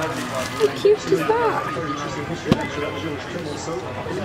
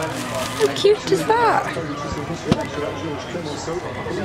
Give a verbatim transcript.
How cute is that?